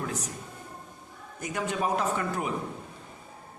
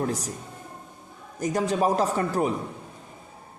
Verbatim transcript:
थोडेसे एकदम जब आउट ऑफ कंट्रोल